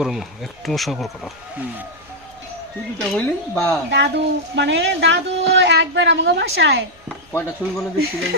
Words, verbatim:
একটু সবর করো। দাদু মানে দাদু একবার আমাকে বাসায় কয়টা ছবি বলে দিচ্ছিলেন?